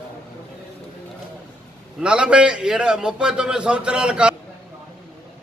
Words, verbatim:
నలభై ముప్పై తొమ్మిది సంవత్సరాల